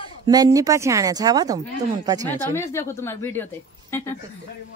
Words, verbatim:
मैं नहीं पहचाना छावा तुम तुम पहचाना। मैं तो देखो तुम्हारी वीडियो ते।